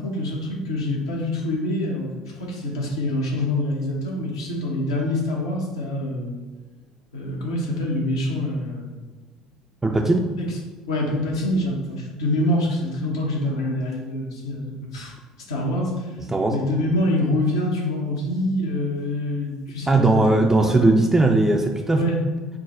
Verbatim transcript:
Donc le seul truc que j'ai pas du tout aimé, alors je crois que c'est parce qu'il y a eu un changement de réalisateur, mais tu sais, dans les derniers Star Wars, t'as, euh, euh, comment il s'appelle le méchant là? Palpatine? Ex... Ouais, Palpatine, j'ai enfin, de mémoire, parce que ça fait très longtemps que j'ai pas regardé euh, aussi, euh, Star Wars, Star Wars. mais de mémoire, il revient, tu vois, en vie, euh, tu sais Ah, pas. dans, euh, dans ceux de Disney, là, les sept huit neuf. Ouais,